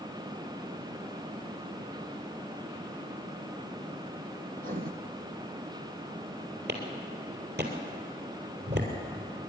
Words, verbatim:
(no speech)